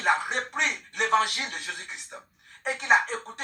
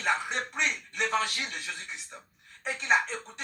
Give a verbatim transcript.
il a repris l'évangile de Jésus-Christ et qu'il a écouté